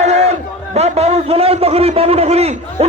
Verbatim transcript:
বাবু zonal নগরী বাবু নগরী